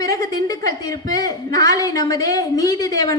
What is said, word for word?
பிறகு திண்டுக்கல் தீர்ப்பு நாளை நமதே நீதி தேவன்